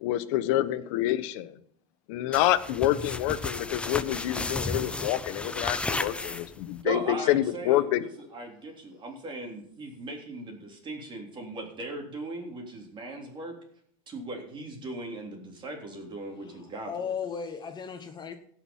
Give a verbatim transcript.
was preserving creation, not working, working, because what was Jesus doing? He was walking, it wasn't actually working. They, no, they said he was working. I get you. I'm saying he's making the distinction from what they're doing, which is man's work, to what he's doing and the disciples are doing, which is God's work. Oh, wait, I didn't know what you're saying.